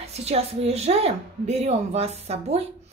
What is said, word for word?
Сейчас выезжаем, берем вас с собой.